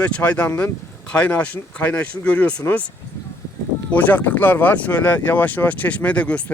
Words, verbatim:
ve çaydanlığın kaynayışını, kaynayışını görüyorsunuz. Ocaklıklar var. Şöyle yavaş yavaş çeşmeyi de göstereyim.